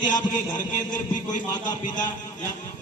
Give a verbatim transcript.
आपके घर के अंदर भी कोई माता पिता या